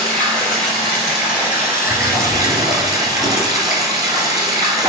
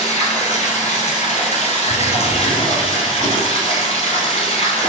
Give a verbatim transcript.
(no speech)